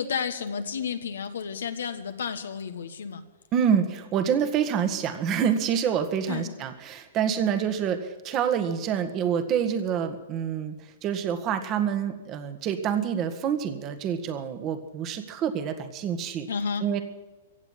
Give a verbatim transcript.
带什么纪念品啊，或者像这样子的伴手礼回去吗？嗯，我真的非常想，其实我非常想，但是呢，就是挑了一阵，我对这个，嗯，就是画他们呃这当地的风景的这种，我不是特别的感兴趣，嗯哼，因为